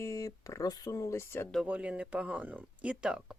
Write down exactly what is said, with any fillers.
просунулися доволі непогано. І так,